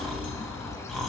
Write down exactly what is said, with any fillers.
(no speech)